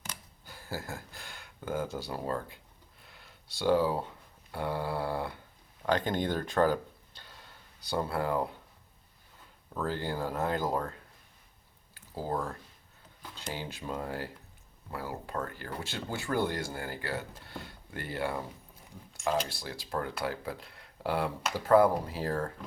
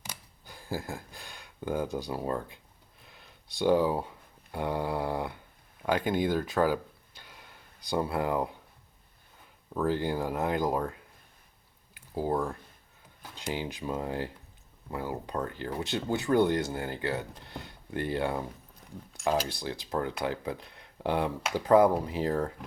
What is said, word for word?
That doesn't work. So uh, I can either try to somehow rig in an idler or change my my little part here, which is, which really isn't any good. The um, obviously it's a prototype, but um, the problem here